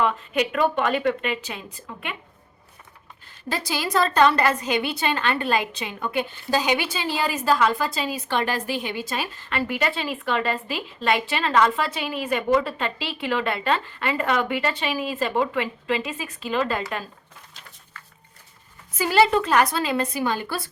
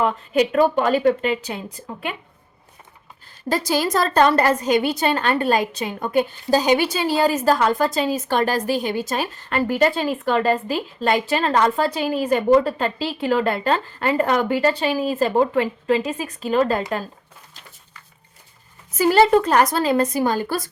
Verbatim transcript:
heteropolypeptide chains. Okay, the chains are termed as heavy chain and light chain. Okay, the heavy chain here is the alpha chain is called as the heavy chain and beta chain is called as the light chain, and alpha chain is about thirty kilodalton and uh, beta chain is about twenty-six kilodalton. Similar to class one M S C molecules,